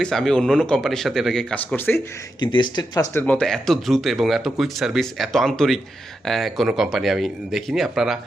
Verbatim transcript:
আমি অন্য অন্য কোম্পানির সাথে এটাকে কাজ করছি, কিন্তু স্টেট ফার্স্টের মতো এত দ্রুত এবং এত কুইক সার্ভিস, এত আন্তরিক কোনো কোম্পানি আমি দেখিনি। আপনারা